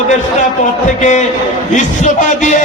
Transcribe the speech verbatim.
উপদেষ্টা পদ থেকে ইস্তফা দিয়ে